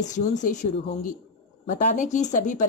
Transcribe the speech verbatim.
इस जून से शुरू होंगी। बता दें कि सभी